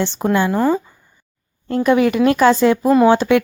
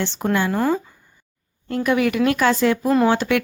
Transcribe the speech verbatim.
వేసుకున్నాను. ఇంకా వీటిని కాసేపు మూత పెట్టి